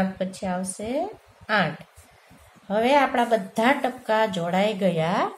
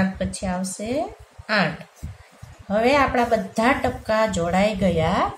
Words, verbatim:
પછી આવશે આઠ। હવે આપણા બધા ટપકા જોડાઈ ગયા